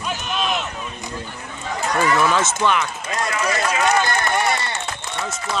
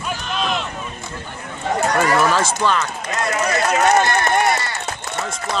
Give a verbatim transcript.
There you go, nice block. Nice block.